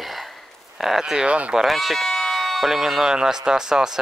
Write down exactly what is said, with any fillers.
Это и он, баранчик племенной у нас остался.